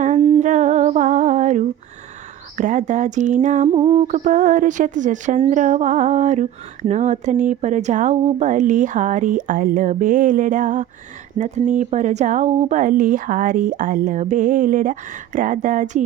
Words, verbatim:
ચંદ્રવાળું, રાધાજીના મુખ પર શતચંદ્રવાળું, નથની પર જાઉં બલિહારી આલ બેલડા, નથની પર જાઉં બલિહારી આલ બેલડા, રાધાજી